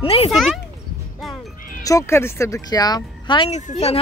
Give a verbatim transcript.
Neyse sen, bir... ben. Çok karıştırdık ya. Hangisi sen?